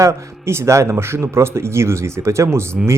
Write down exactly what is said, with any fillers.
і сідаю на машину просто і їду звідси. При цьому знизу